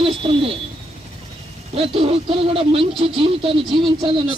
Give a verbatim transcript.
ప్రతి ఒక్కరు కూడా మంచి జీవితాన్ని జీవించాలని